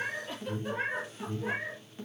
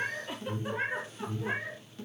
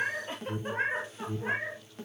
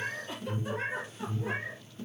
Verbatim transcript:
(no speech)